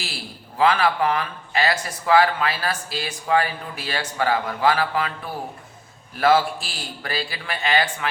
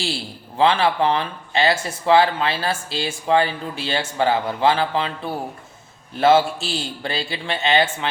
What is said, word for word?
one upon x square minus ए square into D x बराबर one upon two log E bracket में x